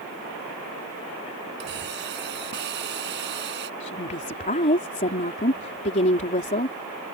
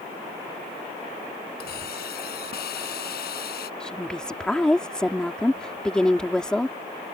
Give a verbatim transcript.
"Shouldn't be surprised," said Malcolm, beginning to whistle.